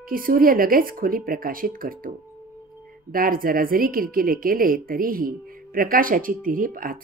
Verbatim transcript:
की सूर्य लगेच खोली प्रकाशित करतो. दार जरा जरी किलकिले केले तरीही प्रकाशाची तिरीप आत